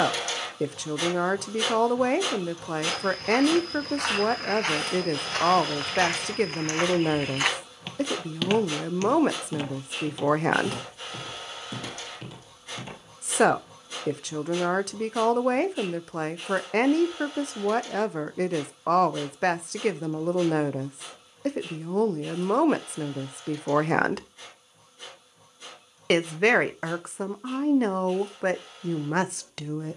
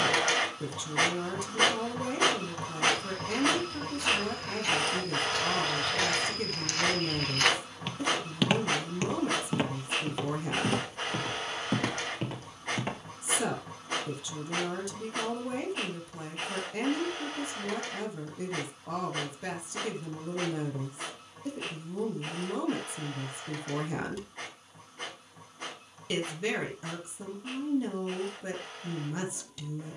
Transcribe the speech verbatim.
If children are to be called away from this life for any purpose whatever, it is always best to give them a little notice. It could be only a moment's notice beforehand. So, if children are to be called away from their play for any purpose whatever, it is always best to give them a little notice, if it be only a moment's notice beforehand. It's very irksome, I know, but you must do it.